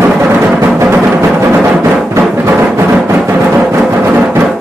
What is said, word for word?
(no speech)